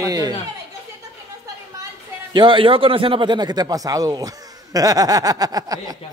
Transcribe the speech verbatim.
Sí. Yo siento que no estaré mal ser amigo. Yo, yo conociendo a Paterna, ¿qué te ha pasado?